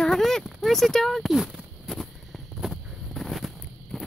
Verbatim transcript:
Got it? Where's the doggy?